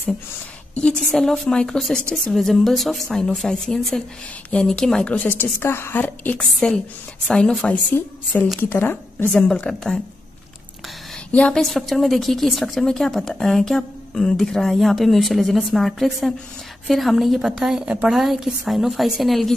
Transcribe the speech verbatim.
Each cell of microcystis resembles of Cyanophycean cell, यानी कि Microcystis का हर एक सेल साइनोफाइसी सेल की तरह रिजेंबल करता है। यहाँ पे स्ट्रक्चर में देखिए कि स्ट्रक्चर में क्या पता आ, क्या दिख रहा है। यहाँ पे म्यूसिलेजिनस मैट्रिक्स है। फिर हमने ये पता है पढ़ा है कि साइनोफाइसियन एल्गी